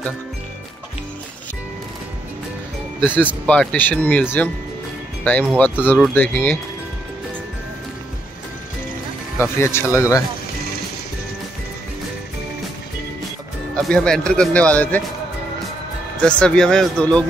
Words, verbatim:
This is partition museum. Time हुआ तो ज़रूर देखेंगे, काफ़ी अच्छा लग रहा है। अभी हम एंटर करने वाले थे, जस्ट अभी हमें दो लोग